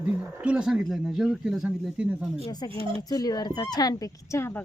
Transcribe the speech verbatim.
तुला सांगितलंय ना, ज्या व्यक्तीला सांगितलंय तिने सांगितलं. या सगळ्यांनी चुलीवरचा छानपैकी चहा बघा.